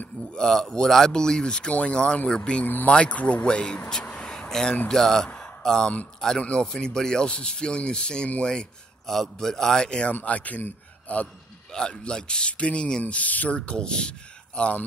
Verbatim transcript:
uh, what I believe is going on. We're being microwaved. And uh, um, I don't know if anybody else is feeling the same way, uh, but I am. I can, uh, I, like spinning in circles. Um,